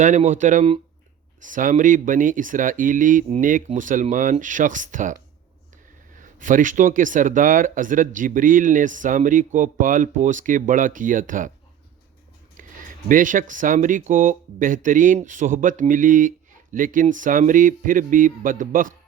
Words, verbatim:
ने मोहतरम, सामरी बनी इसराइली नेक मुसलमान शख्स था। फरिश्तों के सरदार हज़रत जिब्रील ने सामरी को पाल पोस के बड़ा किया था। बेशक सामरी को बेहतरीन सोहबत मिली, लेकिन सामरी फिर भी बदबख्त